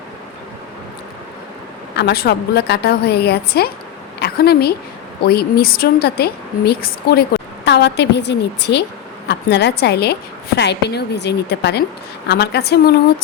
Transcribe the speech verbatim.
আমার সবগুলো কাটা হয়ে গেছে। এখন আমি ওই মিশ্রণটাতে মিক্স করে তাওয়াতে ভেজে নিচ্ছি। আপনারা চাইলে ফ্রাই প্যানেও ভেজে নিতে পারেন। আমার কাছে মনে হচ্ছে